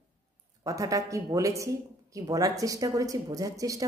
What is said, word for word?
কথাটা কি বলেছি, কি বলার চেষ্টা করেছি, বোঝার চেষ্টা